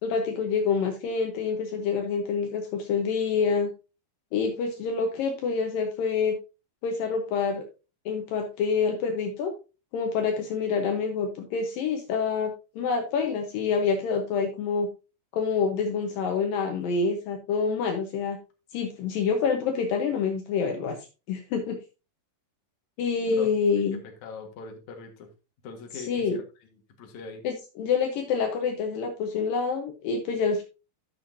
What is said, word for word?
Al ratico llegó más gente y empezó a llegar gente en el transcurso del día. Y pues yo lo que podía hacer fue pues arropar en parte al perrito como para que se mirara mejor, porque sí, estaba mal, paila, sí, había quedado todo ahí como, como desgonzado en la mesa, todo mal, o sea, si, si yo fuera el propietario no me gustaría verlo así. No, qué, qué Y pecado por ese perrito. Entonces, ¿qué, qué hicieron sí, ahí? ¿Qué procede ahí? pues yo le quité la correita, se la puse a un lado y pues ya